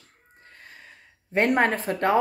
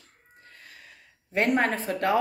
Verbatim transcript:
Wenn meine Verdauung